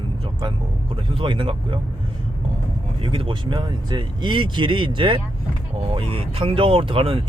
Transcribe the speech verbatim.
약간 뭐 그런 효소가 있는 것 같고요. 어, 여기도 보시면 이제 이 길이 이제 어, 이 탕정으로 들어가는